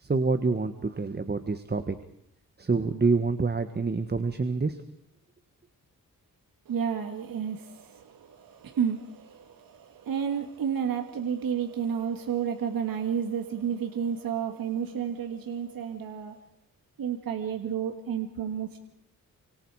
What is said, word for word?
So, what do you want to tell about this topic? So, do you want to add any information in this? Yeah, yes. And in adaptability, we can also recognize the significance of emotional intelligence and uh, in career growth and promotion.